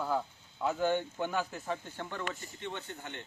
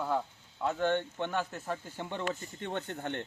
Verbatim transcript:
हा आज पन्नास ते साठ ते शंभर वर्ष किती वर्ष झाले